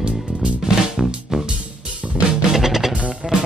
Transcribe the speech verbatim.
(no speech)